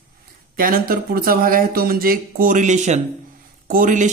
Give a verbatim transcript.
त्यानंतर पुढचा भाग आहे तो म्हणजे कोरिलेशन. कोरिलेशन